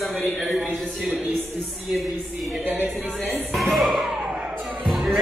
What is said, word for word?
Somebody, everybody's just here to be, to see and be seen. If that makes any sense?